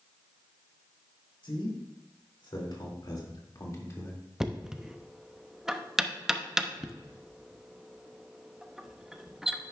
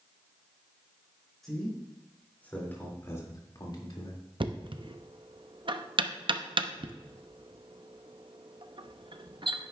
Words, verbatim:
See? said a tall peasant, pointing to it.